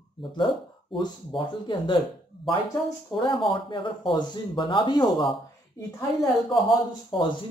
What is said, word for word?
मतलब उस बॉटल के अंदर बाय चांस थोड़ा अमाउंट में अगर फॉस्जिन बना भी होगा, इथाइल अल्कोहल उस फॉस्जिन